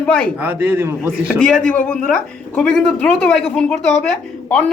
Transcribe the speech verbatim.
ভাই হ্যাঁ দিয়ে দিব পঁচিশশো দিয়ে দিব বন্ধুরা, খুবই কিন্তু দ্রুত ভাইকে ফোন করতে হবে।